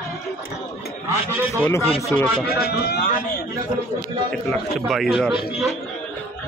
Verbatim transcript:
full खूबसूरत एक लख by हज़ार